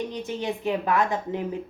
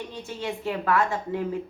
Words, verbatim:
नीचे ये इसके बाद अपने